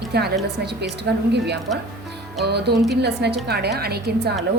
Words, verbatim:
इथे आलं लसणाची पेस्ट घालून घेऊया आपण. दोन तीन लसणाच्या काड्या आणि एक इंच आलं